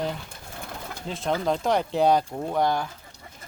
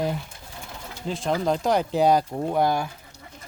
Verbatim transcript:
như sống nói tôi bè của